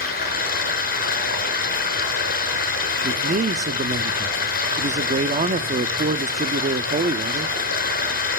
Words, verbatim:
With me, said the manager. It is a great honor for a poor distributor of holy water.